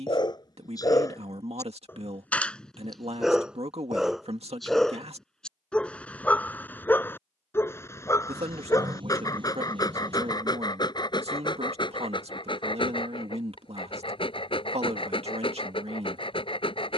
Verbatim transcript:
that we paid our modest bill, and at last broke away from such ghastly. The thunderstorm, which had been threatening since early morning, soon burst upon us with a preliminary wind blast, followed by drenching rain.